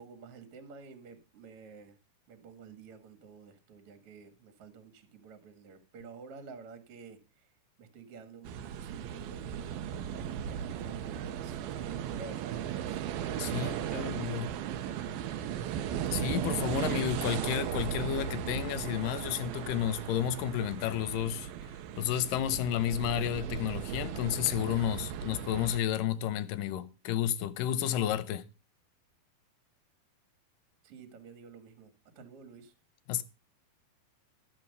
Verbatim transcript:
poco más el tema y me, me, me pongo al día con todo esto, ya que me falta un chiqui por aprender. Pero ahora la verdad que me estoy quedando un poco Sí, claro, amigo. Sí, por favor, amigo, y cualquier, cualquier duda que tengas y demás, yo siento que nos podemos complementar los dos. Los dos estamos en la misma área de tecnología, entonces seguro nos, nos podemos ayudar mutuamente, amigo. Qué gusto, qué gusto saludarte. Sí, también digo lo mismo. Hasta luego, Luis. Hasta